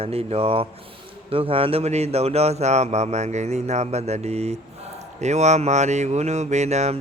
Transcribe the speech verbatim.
နိတောဒုက္ခသုပတိသုတ်တောသာဘာမံကိဉ္စီနာပတ္တိဧဝမာရိဂုဏုပေတံ